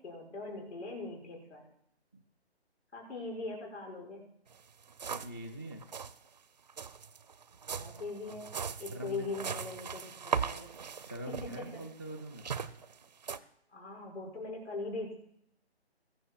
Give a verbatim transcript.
क्यों तो निकले मीठे स्वर। काफी इजी है, बता लोगे। इजी है, बहुत इजी है, इसको इजी नहीं है। हाँ वो तो मैंने कल ही भेज